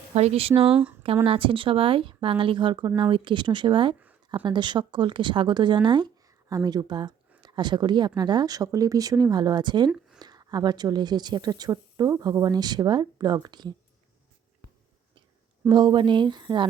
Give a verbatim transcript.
হরে কৃষ্ণ, কেমন আছেন সবাই? বাঙালি ঘরকন্যা উইথ কৃষ্ণ সেবায় আপনাদের সকলকে স্বাগত জানাই। আমি রূপা। আশা করি আপনারা সকলে ভীষণই ভালো আছেন। আবার চলে এসেছি একটা ছোট্ট ভগবানের সেবার ব্লগ নিয়ে। ভগবানের